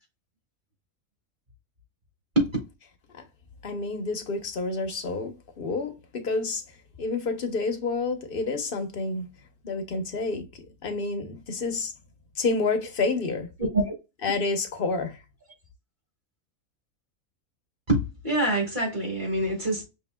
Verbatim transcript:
I mean, these Greek stories are so cool because even for today's world, it is something that we can take. I mean, this is teamwork failure at its core. Yeah, exactly. I mean, it's a